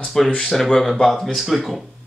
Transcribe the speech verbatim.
Aspoň už se nebudeme bát miskliku.